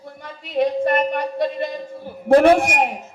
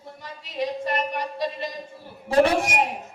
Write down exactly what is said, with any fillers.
બોલો સાહેબ.